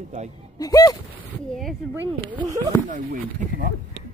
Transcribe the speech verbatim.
Good day. Yeah, it's windy. No wind. Pick them up.